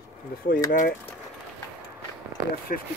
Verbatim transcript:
And before you know it, you have fifty